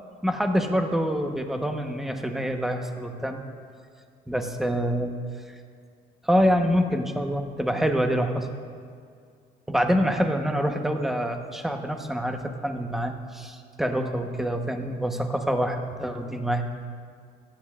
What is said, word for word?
ما حدش برضو بيبقى ضامن مية في المية ايه اللي هيحصل قدام. بس اه آه، يعني ممكن ان شاء الله تبقى حلوه دي لو حصل. وبعدين انا حابب ان انا اروح دوله الشعب نفسه انا عارف اتعامل معاه كلغه وكده، وفاهم وثقافه واحده ودين واحد.